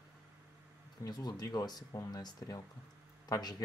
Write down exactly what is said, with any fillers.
Внизу задвигалась секундная стрелка. Также